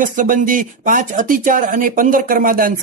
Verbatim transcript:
સંબંધી પાંચ અતિચાર અને પંદર કર્માદાન